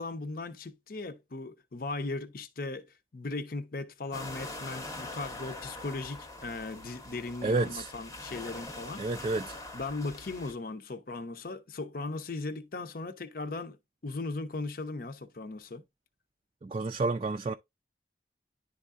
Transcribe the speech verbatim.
falan bundan çıktı ya, bu Wire, işte Breaking Bad falan, Mad Men, bu tarz o psikolojik e, derinliği evet. anlatan şeylerin falan. Evet evet. Ben bakayım o zaman Sopranos'a. Sopranos'u izledikten sonra tekrardan uzun uzun konuşalım ya Sopranos'u. Konuşalım konuşalım.